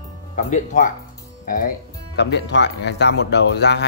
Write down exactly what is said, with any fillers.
cắm điện thoại đấy, cắm điện thoại ra một đầu, ra hai